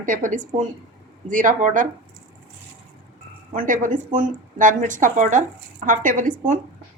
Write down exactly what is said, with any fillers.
table spoon जीरा powder, one table spoon लाल मिर्च का पाउडर, हाफ टेबल स्पून